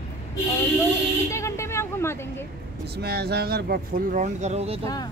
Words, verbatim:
और कितने घंटे में आप घुमा देंगे? इसमें ऐसा अगर फुल राउंड करोगे तो हाँ।